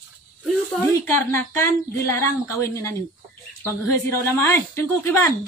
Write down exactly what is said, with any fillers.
Dikarenakan dilarang kawin ngenanin. Bang siraw lamay, tengku kiban.